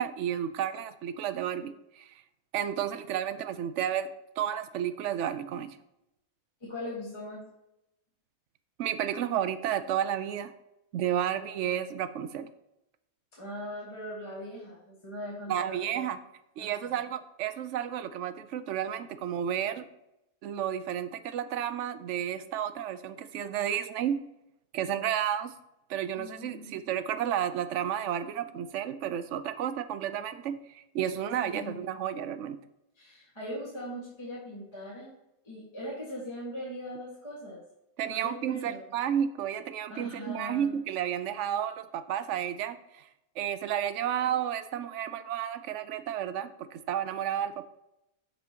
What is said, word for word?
y educarla en las películas de Barbie. Entonces literalmente me senté a ver todas las películas de Barbie con ella. ¿Y cuál le gustó más? Mi película favorita de toda la vida de Barbie es Rapunzel. Ah, pero la vieja. Es una de la vieja. Y eso es algo, eso es algo de lo que más disfruto realmente, como ver lo diferente que es la trama de esta otra versión que sí es de Disney, que es Enredados, pero yo no sé si, si usted recuerda la, la trama de Barbie y Rapunzel, pero es otra cosa completamente, y eso es una belleza, es una joya realmente. A mí me gustaba mucho que ella pintara, y era que se hacían en realidad las cosas. Tenía un pincel mágico, ella tenía un pincel Ajá. mágico que le habían dejado los papás a ella. Eh, se la había llevado esta mujer malvada que era Greta, ¿verdad? Porque estaba enamorada del papá.